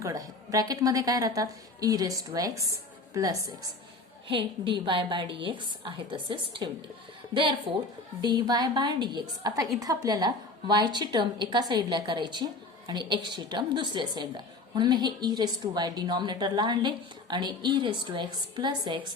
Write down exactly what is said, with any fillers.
कड आहे. ब्रॅकेटमध्ये काय राहतात, E raise to x plus x, हे D y by D x आहे तसेच ठेवले. Therefore D y by D x, आता इथं आपल्याला वायची टर्म एका साईडला करायची आणि एक्सची टर्म दुसऱ्या साईडला, म्हणून मी हे ई रेस टू वाय डिनॉमिनेटरला आणले आणि E raise to x plus x